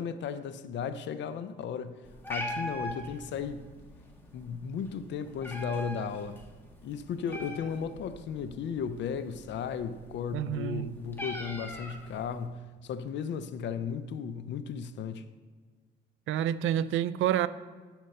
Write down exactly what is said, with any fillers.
metade da cidade chegava na hora. Aqui não, aqui eu tenho que sair muito tempo antes da hora da aula. Isso porque eu, eu tenho uma motoquinha aqui, eu pego, saio, corto, uhum. vou, vou cortando bastante carro. Só que mesmo assim, cara, é muito, muito distante. Cara, então ainda tem coragem